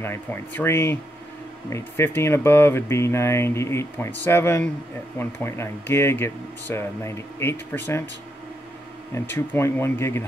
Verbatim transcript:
nine point three. eight fifty and above, it'd be ninety-eight point seven. At one point nine gig, it's uh, ninety-eight percent. And two point one gig and